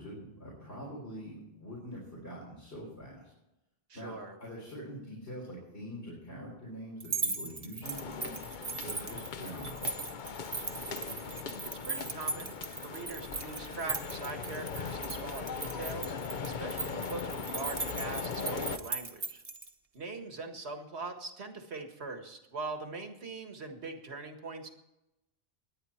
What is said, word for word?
I probably wouldn't have forgotten so fast. Sure. Now, are there certain details like themes or character names that people usually forget? It's pretty common for readers to lose track of side characters and smaller details, especially with books with large casts or language. Names and subplots tend to fade first, while the main themes and big turning points